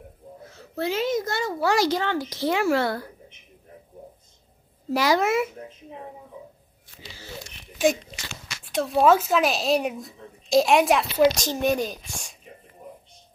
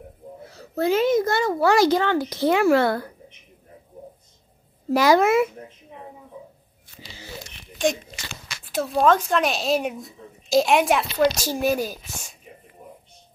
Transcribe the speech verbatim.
When are you gonna want to get on the camera? Never? The, the vlog's gonna end, it ends at fourteen minutes.